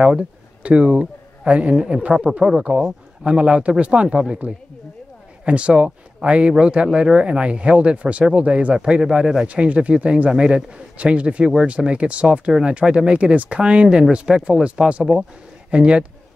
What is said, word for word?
allowed to, uh, in, in proper protocol, I'm allowed to respond publicly. And so I wrote that letter and I held it for several days. I prayed about it. I changed a few things. I made it, changed a few words to make it softer. And I tried to make it as kind and respectful as possible. And yet